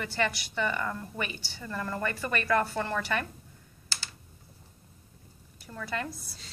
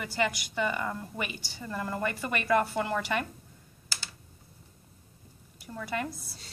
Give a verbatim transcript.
attach the um, weight. And then I'm going to wipe the weight off one more time. Two more times.